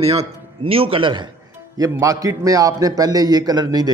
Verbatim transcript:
यहाँ new colour है, ये मार्केट में आपने पहले ये कलर नहीं देखा।